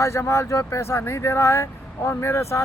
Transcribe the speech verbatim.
जमाल जो है पैसा नहीं दे रहा है और मेरे साथ